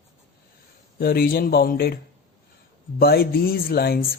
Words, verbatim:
The region bounded by these lines